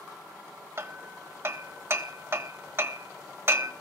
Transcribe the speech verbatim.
(no speech)